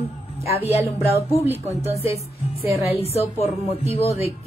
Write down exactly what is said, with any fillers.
había alumbrado público, entonces se realizó por motivo de